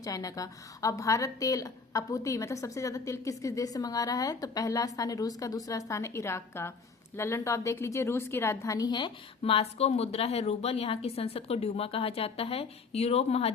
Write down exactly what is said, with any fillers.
China का। और भारत तेल आपूर्ति मतलब सबसे ज्यादा तेल किस किस देश से मंगा रहा है, तो पहला स्थान है रूस का, दूसरा स्थान है इराक का। ललन टॉप देख लीजिए, रूस की राजधानी है मॉस्को, मुद्रा है रूबल, यहाँ की संसद को ड्यूमा कहा जाता है। यूरोप महा